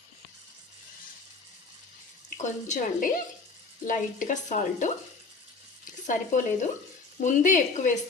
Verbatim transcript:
కొంచెం అండి లైట్గా సాల్ట్, సరిపోలేదు, ముందే ఎక్కువ వేస్తే